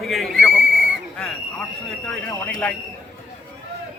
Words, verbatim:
ঠিক এরকম। হ্যাঁ, আমার পিছনে দেখতে হবে এখানে অনেক লাইন।